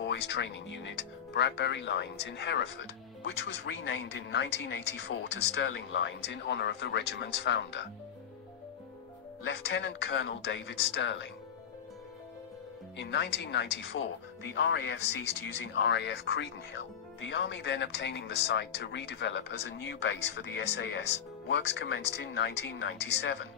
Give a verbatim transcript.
Boys Training Unit, Bradbury Lines in Hereford, which was renamed in nineteen eighty-four to Sterling Lines in honor of the regiment's founder, Lieutenant Colonel David Sterling. In nineteen ninety-four, the R A F ceased using R A F Credenhill, the Army then obtaining the site to redevelop as a new base for the S A S. Works commenced in nineteen ninety-seven.